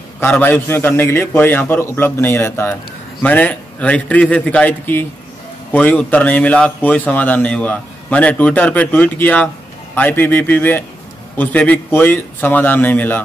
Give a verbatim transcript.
कार्रवाई उसमें करने के लिए कोई यहाँ पर उपलब्ध नहीं रहता है। मैंने रजिस्ट्री से शिकायत की, कोई उत्तर नहीं मिला, कोई समाधान नहीं हुआ। मैंने ट्विटर पे ट्वीट किया आई पी बी पी पे, उस पर भी कोई समाधान नहीं मिला।